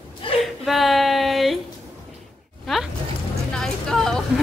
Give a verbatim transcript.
Bye. Hah? Nak ikut.